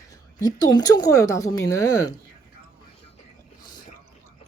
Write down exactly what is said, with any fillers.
입도 엄청 커요, 다솜이는.